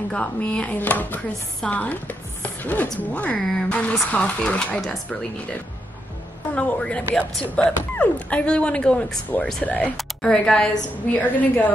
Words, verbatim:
got me a little croissant. Ooh, it's warm. And this coffee, which I desperately needed. I don't know what we're gonna be up to, but I really want to go and explore today. All right, guys, we are gonna go